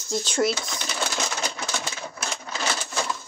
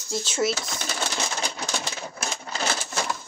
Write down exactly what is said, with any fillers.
the treats.